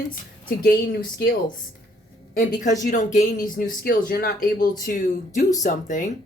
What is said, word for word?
to gain new skills. And because you don't gain these new skills, you're not able to do something.